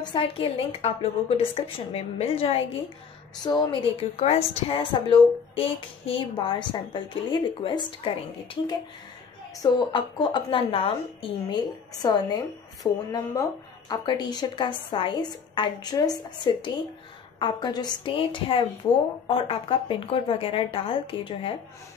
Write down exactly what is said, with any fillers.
Website की link आप लोगों को डिस्क्रिप्शन में मिल जाएगी। सो so, मेरी एक रिक्वेस्ट है, सब लोग एक ही बार सैंपल के लिए रिक्वेस्ट करेंगे, ठीक है। सो so, आपको अपना नाम, ईमेल, सरनेम, फ़ोन नंबर, आपका टी शर्ट का साइज़, एड्रेस, सिटी, आपका जो स्टेट है वो और आपका पिन कोड वगैरह डाल के जो है